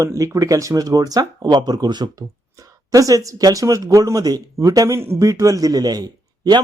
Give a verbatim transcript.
आपण liquid calcium गोल्डचा वापर करू शकतो. तसेच कॅल्शियम गोल्डमध्ये व्हिटॅमिन बी ट्वेल्व दिलेले आहे.